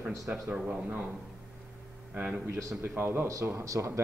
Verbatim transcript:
different steps that are well known, and we just simply follow those. So, so then